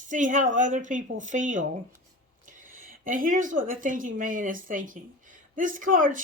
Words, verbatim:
see how other people feel. And here's what the thinking man is thinking. This card